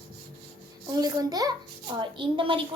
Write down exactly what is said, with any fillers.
உங்களுக்கு வந்து இந்த மாதிரி